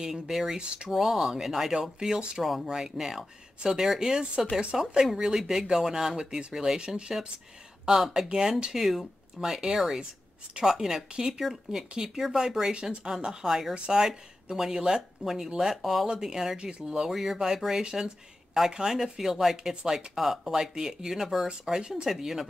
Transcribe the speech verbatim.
being very strong, and I don't feel strong right now. So there is, so there's something really big going on with these relationships. Um, again, too, my Aries, try, you know, keep your keep your vibrations on the higher side. Then when you let when you let all of the energies lower your vibrations, I kind of feel like it's like uh, like the universe, or I shouldn't say the universe.